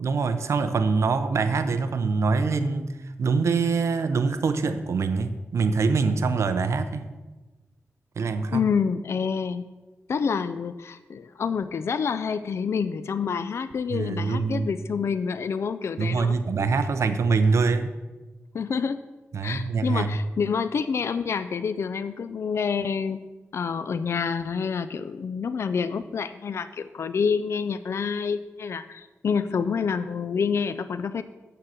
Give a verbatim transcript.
Đúng rồi, xong lại còn nó bài hát đấy nó còn nói lên đúng cái đúng cái câu chuyện của mình ấy, mình thấy mình trong lời bài hát ấy, thế là em khóc. Ừm, ê, rất là ông là kiểu rất là hay thấy mình ở trong bài hát cứ như là bài hát viết về Ừ, cho mình vậy đúng không? Kiểu đúng thế rồi, đúng như cả không? bài hát nó dành cho mình thôi ấy. Đấy, nhạc Nhưng mà Hàn. nếu mà thích nghe âm nhạc thế thì thường em cứ nghe ờ, ở nhà hay là kiểu lúc làm việc lúc rảnh hay là kiểu có đi nghe nhạc live hay là nghe nhạc sống hay là đi nghe ở các quán cà phê.